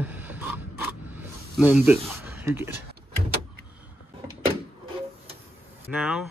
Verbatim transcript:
And then boom, you're good. Now